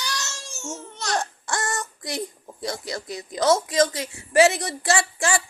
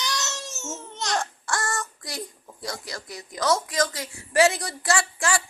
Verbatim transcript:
Okay. Okay, okay, okay, okay. Okay, okay. Very good. Cut, cut.